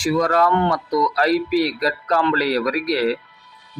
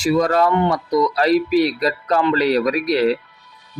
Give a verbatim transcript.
ಶಿವರಾಮ್ ಮತ್ತು I P ಘಟ್ಕಾಂಬ್ಳೆಯವರಿಗೆ